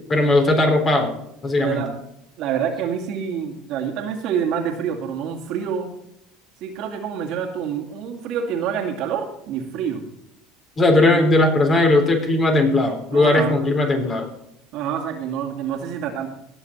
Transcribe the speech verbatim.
pero me gusta estar arropado, básicamente. La, la verdad es que a mí sí, o sea, yo también soy de más de frío, pero no un frío, sí creo que como mencionas tú, un, un frío que no haga ni calor ni frío. O sea, tú eres de las personas que le gusta el clima templado, lugares con clima templado. Ajá, o sea, que no, que no se sienta tanto.